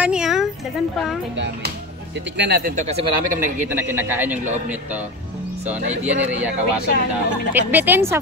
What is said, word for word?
Ani ah, dagan pa. Titiknan natin to kasi marami kami nakikita na kinakain yung loob nito. So, na-idea ni Rhea kawasan daw. Bitbitin sa